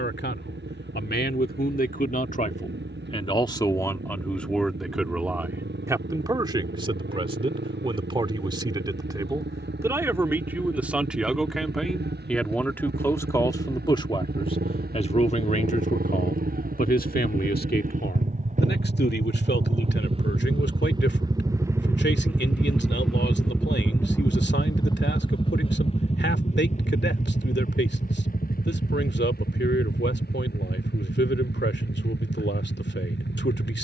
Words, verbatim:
Americano, a man with whom they could not trifle, and also one on whose word they could rely. "Captain Pershing," said the President, when the party was seated at the table, "did I ever meet you in the Santiago campaign?" He had one or two close calls from the bushwhackers, as roving rangers were called, but his family escaped harm. The next duty which fell to Lieutenant Pershing was quite different. From chasing Indians and outlaws in the plains, he was assigned to the task of putting some half-baked cadets through their paces. This brings up a period of West Point life whose vivid impressions will be the last to fade, which were to be